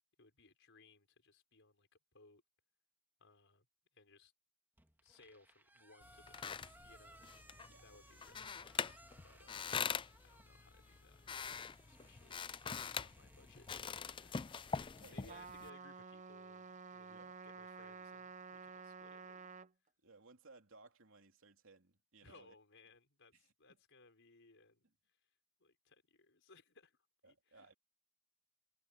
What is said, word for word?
it would be a dream to just be on like a boat uh, and just sail from one to the other, you know, that would be really fun. I don't know how to do that, especially with my budget. Maybe I have to get a group of people, maybe get my friends, and we can all split it. Yeah, once that doctor money starts hitting, you know. Oh man, that's that's gonna be in like ten years. Yeah, I